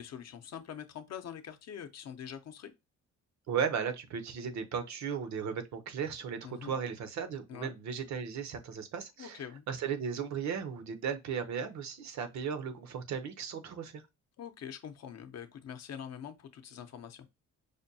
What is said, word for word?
Des solutions simples à mettre en place dans les quartiers, heu, qui sont déjà construits? Ouais, bah là, tu peux utiliser des peintures ou des revêtements clairs sur les Mmh. trottoirs et les façades, ou Ouais. même végétaliser certains espaces. OK, ouais. Installer des ombrières ou des dalles perméables aussi, ça améliore le confort thermique sans tout refaire. OK, je comprends mieux. Bah, écoute, merci énormément pour toutes ces informations.